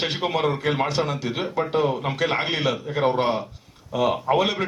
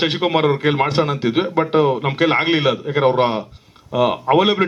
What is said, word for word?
ಶಶಿಕುಮಾರ್ ಅವ್ರ ಕೈಲಿ ಮಾಡ್ಸೋಣ ಅಂತಿದ್ವಿ, ಬಟ್ ನಮ್ಮ ಕೈಲಿ ಆಗ್ಲಿಲ್ಲ ಅದು, ಯಾಕಂದ್ರೆ ಅವ್ರ ಅವೈಲಬಿಲಿಟಿ